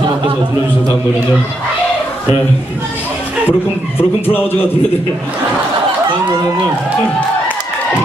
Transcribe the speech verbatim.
앞에서 불러주신 다음 노래는 네, 브로큰 브로큰 플라워즈가 들려드릴 다음 노래는